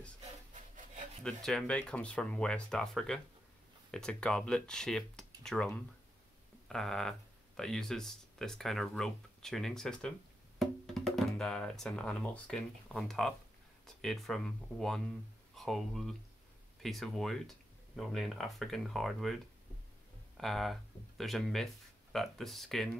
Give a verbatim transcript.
The djembe comes from West Africa. It's a goblet-shaped drum uh, that uses this kind of rope tuning system, and uh, it's an animal skin on top. It's made from one whole piece of wood, normally an African hardwood. Uh, there's a myth that the skin